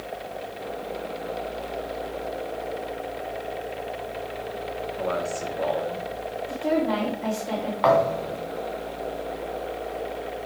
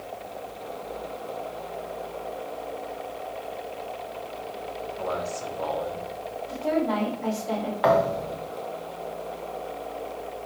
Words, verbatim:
I want to see ball. The third night I spent a